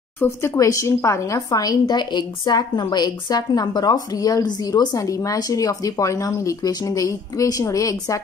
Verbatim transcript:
Fifth question பாருங்க. Find the exact number exact number of real zeros and imaginary of the polynomial equation. இந்த equation உடைய exact